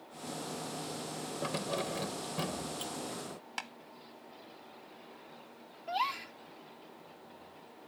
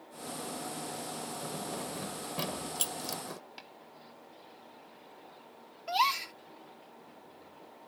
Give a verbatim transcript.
(no speech)